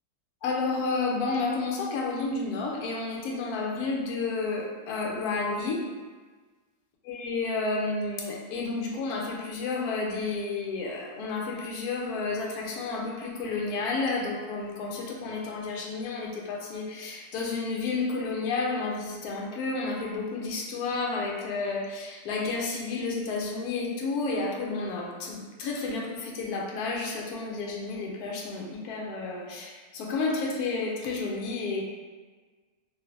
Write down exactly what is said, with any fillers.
Alors, euh, bon, on a commencé en Caroline du Nord et on était dans la ville de euh, Raleigh. Et, euh, et donc, du coup, on a fait plusieurs, euh, des, euh, on a fait plusieurs euh, attractions un peu plus coloniales. Donc, on- quand, surtout quand on était en Virginie, on était parti dans une ville coloniale, on a visité un peu, on a fait beaucoup d'histoires avec euh, la guerre civile aux États-Unis et tout. Et après, bon, on a t- très très bien profité de la plage, surtout en Virginie, les plages sont hyper, euh, sont quand même très très très jolies.